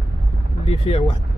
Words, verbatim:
اللي فيها واحد